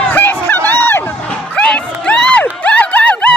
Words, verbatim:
Chris, come on! Chris, go! Go, go, go!